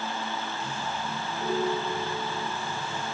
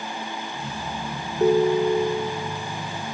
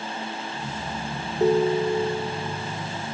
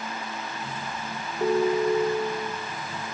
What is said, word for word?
(no speech)